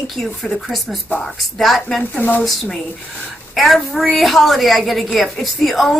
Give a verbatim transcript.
Thank you for the Christmas box. That meant the most to me. Every holiday I get a gift. It's the only